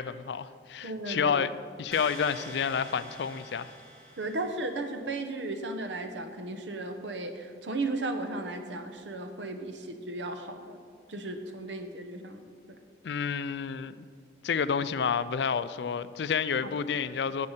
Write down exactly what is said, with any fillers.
很好，需要需要一段时间来缓冲一下。对，但是但是悲剧相对来讲肯定是会从艺术效果上来讲是会比喜剧要好的，就是从电影结局上。对，嗯，这个东西嘛不太好说。之前有一部电影叫做